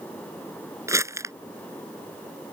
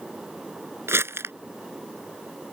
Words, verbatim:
(no speech)